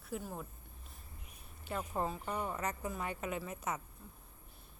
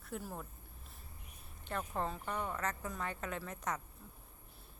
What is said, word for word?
ขึ้นหมดเจ้าของก็รักต้นไม้ก็เลยไม่ตัด